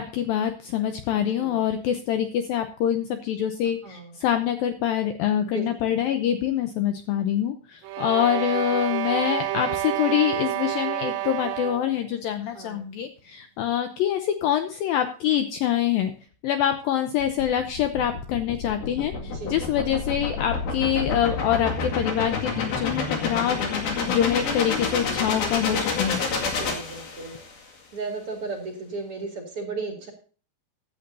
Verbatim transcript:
आपकी बात समझ पा रही हूँ और किस तरीके से आपको इन सब चीज़ों से हाँ, सामना कर पा र अ, करना पड़ बिल्कुल। रहा है, ये भी मैं समझ पा रही हूँ। और अ, मैं आपसे थोड़ी इस विषय में एक दो बातें और हैं जो जानना हाँ, चाहूँगी, अ, कि ऐसी कौन-सी आपकी इच्छाएँ हैं? मतलब आप कौन-से ऐसे लक्ष्य प्राप्त करने चाहती हैं, जी। जिस वजह से आपके अ, और आपके परिवार के बीच जो है टकराव जो है एक तरीके से इच्छाओं का हो चुका है? ज़्यादातर पर अब देख लीजिए मेरी सबसे बड़ी इच्छा